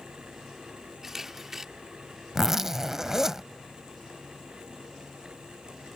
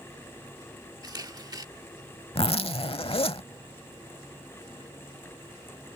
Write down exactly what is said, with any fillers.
(no speech)